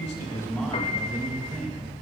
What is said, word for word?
in his mind, then you think.